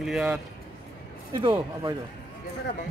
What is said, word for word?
Lihat itu apa itu?